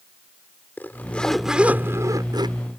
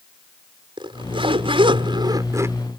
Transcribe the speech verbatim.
(no speech)